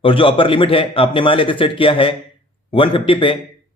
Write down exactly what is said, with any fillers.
और जो upper limit है आपने मान लेते सेट किया है वन फिफ्टी पे,